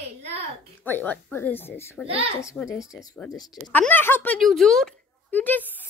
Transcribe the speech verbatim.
Hey, look. Wait, what? What is this? What look. is this? What is this? What is this? I'm not helping you, dude. You just